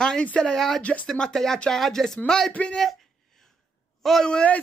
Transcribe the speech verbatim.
And instead of you address the matter, you try to address my opinion. Always